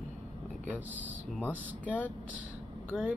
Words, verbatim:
I guess muscat grape.